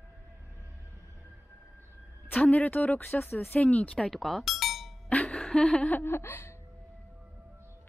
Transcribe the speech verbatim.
チャンネル登録者数せんにんいきたいとか